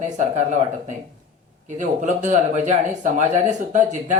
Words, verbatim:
नाही, सरकारला वाटत नाही की ते उपलब्ध झालं पाहिजे आणि समाजाने सुद्धा जिज्ञासा